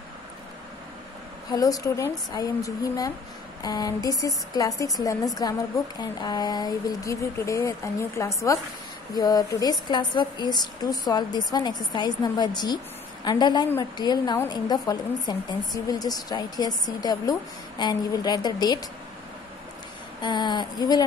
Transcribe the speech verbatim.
Hello students, I am Juhi ma'am and this is Class six Learners Grammar book and I will give you today a new classwork. Your today's classwork is to solve this one, exercise number G. Underline material noun in the following sentence. You will just write here C W and you will write the date. Uh, you will